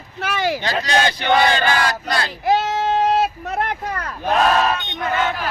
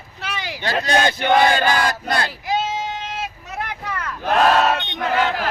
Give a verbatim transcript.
नाही, घातल्याशिवाय राहत नाही. एक मराठा, लाख मराठा.